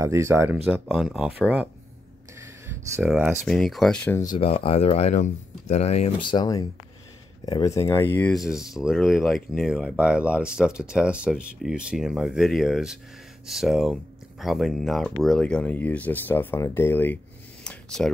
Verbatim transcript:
have these items up on OfferUp. So ask me any questions about either item that I am selling. Everything I use is literally like new. I buy a lot of stuff to test, as you've seen in my videos. So probably not really going to use this stuff on a daily. So I'd